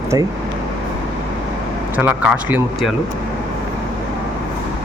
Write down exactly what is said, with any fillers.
చాలా కాస్ట్లీ ముత్యాలు.